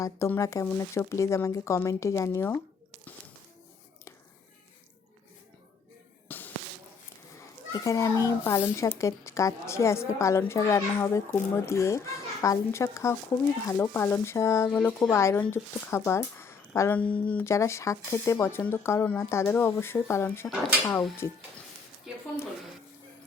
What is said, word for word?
আর তোমরা কেমন আছো প্লিজ আমাকে কমেন্টে জানিও। এখানে আমি পালং শাক কাটছি। আজকে পালং শাক রান্না হবে কুমড়ো দিয়ে। পালং শাক খাওয়া খুবই ভালো। পালং শাক হলো খুব আয়রনযুক্ত খাবার। পালং যারা শাক খেতে পছন্দ করো না তাদেরও অবশ্যই পালং শাকটা খাওয়া উচিত।